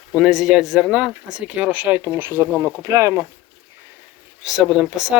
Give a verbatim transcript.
Вони з'їдять зерна, наскільки грошей, тому що зерно ми купляємо. Все будемо писати.